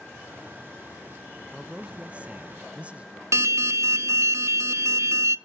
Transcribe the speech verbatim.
Well, goes without saying, this is great.